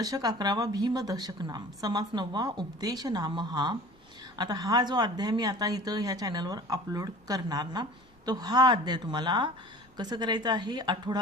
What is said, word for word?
दशक अकरावा भीमदशक नाम, समास नववा उपदेश नाम हा. आता हा जो अध्याय मी आता इथं ह्या चॅनलवर अपलोड करणार ना, तो हा अध्याय तुम्हाला कसं करायचं आहे, आठवडा